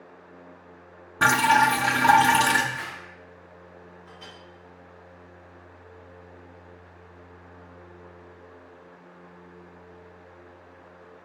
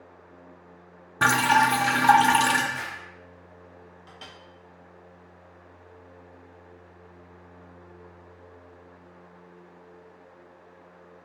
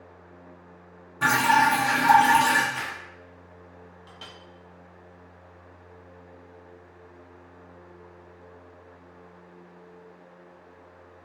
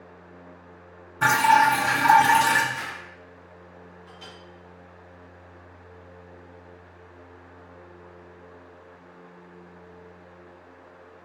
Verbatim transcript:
(no speech)